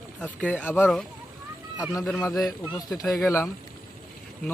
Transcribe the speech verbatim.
আজকে আবারও আপনাদের মাঝে উপস্থিত হয়ে গেলাম